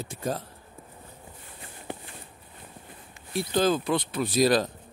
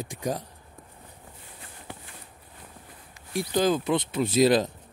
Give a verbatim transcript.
Така. И този въпрос прозира